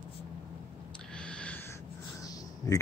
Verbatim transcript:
You